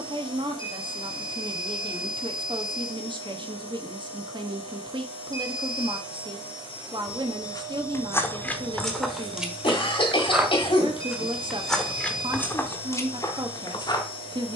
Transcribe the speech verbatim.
occasion offered us the opportunity again to expose the administration's weakness in claiming complete political democracy while women are still denied their political freedom. Her approval of suffrage, the constant stream of protests